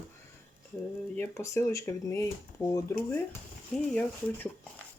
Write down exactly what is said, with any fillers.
Є посилочка від моєї подруги, і я хочу